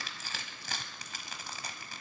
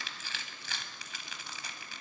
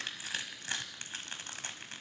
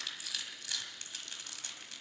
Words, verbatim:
(no speech)